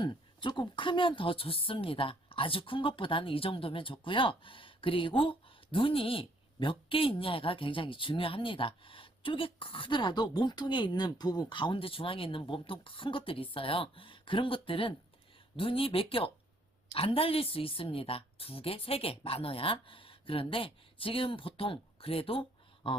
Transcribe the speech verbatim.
조금 크면 더 좋습니다. 아주 큰 것보다는 이 정도면 좋고요. 그리고 눈이 몇 개 있냐가 굉장히 중요합니다. 쪽이 크더라도 몸통에 있는 부분, 가운데 중앙에 있는 몸통 큰 것들이 있어요. 그런 것들은 눈이 몇 개 안 달릴 수 있습니다. 두 개, 세 개 많아야. 그런데 지금 보통 그래도 어,